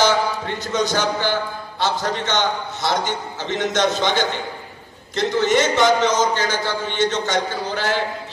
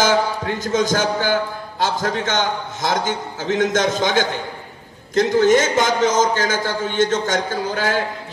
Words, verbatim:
Principal साहब का आप सभी का हार्दिक अभिनंदन और स्वागत है। किंतु एक बात मैं और कहना चाहता हूँ, ये जो कार्यक्रम हो रहा है